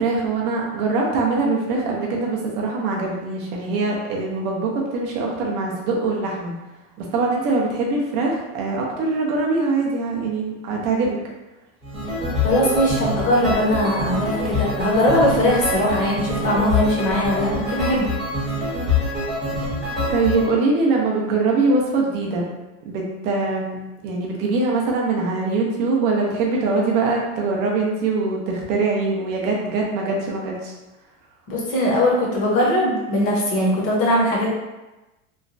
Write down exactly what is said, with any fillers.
فراخ، هو أنا جرّبت أعملها بالفراخ قبل كده بس الصراحة ما عجبتنيش، يعني هي المبكبكة بتمشي أكتر مع الصدوق واللحمة، بس طبعًا أنتِ لو بتحبي الفراخ آآ أكتر جرّبيها عادي ه يعني هتعجبِك. خلاص ماشي هابقى أجرّب أنا أعملها كده، هاجرّبها بالفراخ الصراحة يعني أشوف طعمها هيمشي معايا والّا لأ، ممكن حلو. طيب قولي لي لمّا بتجرّبي وصفة جديدة بت يعني بتجيبيها مثلًا من على اليوتيوب والّا بتحبي تقعدي بقى تجرّبي أنتِ وتخترعي ويا جات جات ما جاتش ما جاتش؟ بُصّي أنا الأول كنت باجرّب من نَفْسي، يعني كنت أفضل أعمل حاجات